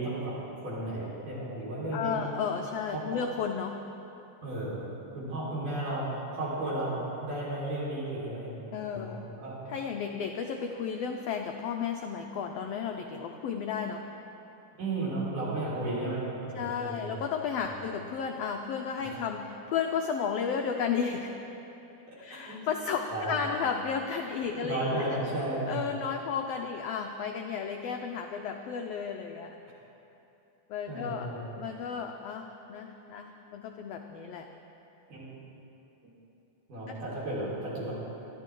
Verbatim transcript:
กับคนไหนใช่ไหมหรือว่าเลือเอกเองอเออใช่ครอบเลือกคนเนาะเออคุณพ่อคุณแม่เราครอบครัวเราได้ไหมเรื่องนี้หรืออะไรเออเราก็ถ้าอย่างเด็กๆก็จะไปคุยเรื่องแฟนกับพ่อแม่สมัยก่อนตอนนั้นเราเด็กๆเราคุยไม่ได้เนาะอืมเราเราไม่อยากคุยใช่ไหมใช่เราก็ต้องไปหาคุยกับเพื่อนอ่าเพื่อนก็ให้คำเพื่อนก็สมองเลเวลเดียวกันอีกประสบอ๋อการณ์แบบเดียวกันอีกอะไรน้อยอย่างเงี้ยใช่ไหมเออน้อยพอกันอีกอ่ะไปกันใหญ่เลยแก้ปัญหาไปแบบเพื่อนเลยอะไรอย่างเงี้ยมันก็ใช่ใช่มันก็อ่ะนะนะมันก็เป็นแบบนี้แหละอืมเราก็แต่ถ้าเกิดแบบปัจจุบัน